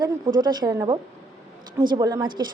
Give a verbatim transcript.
আমি পুজোটা সেরে নেব। এই যে বললাম আজকে